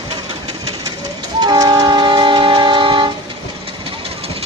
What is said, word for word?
(no speech)